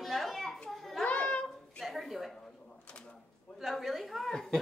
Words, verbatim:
Blow? Blow it. Let her do it. Blow really hard.